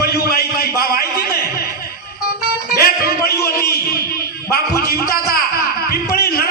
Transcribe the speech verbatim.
પડ્યું આવી બાપ આવી ને બે પીપળીઓ હતી બાપુ જીવતા હતા પીપળી